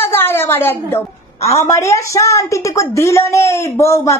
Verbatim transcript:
আমার একদম আমারে শান্তিটুকু দিল নেই বৌমা।